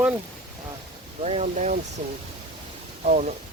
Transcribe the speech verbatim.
One, I ground down some on